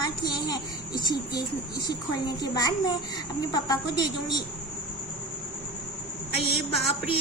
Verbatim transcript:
किए हैं। इसी इसी खोलने के बाद मैं अपने पापा को दे दूंगी। अरे बाप रे।